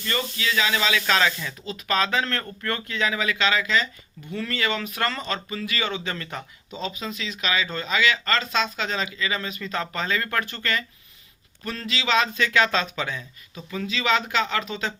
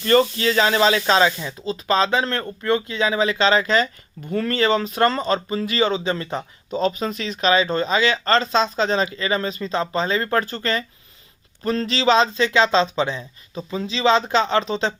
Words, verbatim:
उपयोग किए जाने वाले कारक हैं। तो उत्पादन में उपयोग किए जाने वाले कारक है भूमि एवं श्रम और पूंजी और उद्यमिता। तो ऑप्शन सी इसका राइट हो। आगे अर्थशास्त्र का जनक एडम स्मिथ आप पहले भी पढ़ चुके हैं। पूंजीवाद से क्या तात्पर्य है? तो पूंजीवाद का अर्थ होता है